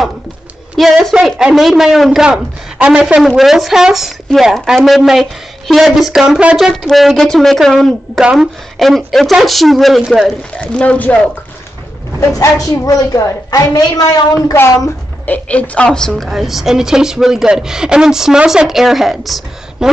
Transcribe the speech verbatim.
Yeah, that's right. I made my own gum. At my friend Will's house, yeah, I made my, he had this gum project where we get to make our own gum, and it's actually really good. No joke. It's actually really good. I made my own gum. It's awesome, guys, and it tastes really good. And it smells like Airheads.